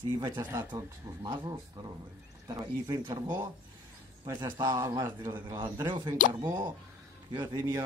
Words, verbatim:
Sí, vaig estar tots els masos, però, i fent carbó, vaig estar al mas de l'Andreu fent carbó, jo tenia